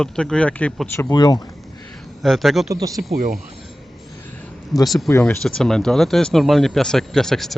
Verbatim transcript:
Od tego, jakiej potrzebują tego, to dosypują. Dosypują jeszcze cementu, ale to jest normalnie piasek, piasek z cementu.